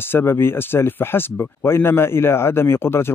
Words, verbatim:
السبب السالف فحسب، وإنما إلى عدم قدرة